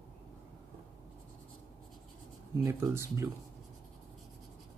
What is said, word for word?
nipples blue.